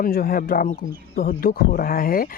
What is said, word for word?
जो है अब्राहम को बहुत दुख हो रहा है